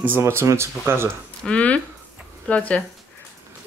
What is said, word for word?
Zobaczymy, czy pokaże. Mm, w locie.